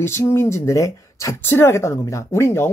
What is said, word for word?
이 식민지들의 자치를 하겠다는 겁니다. 우린 영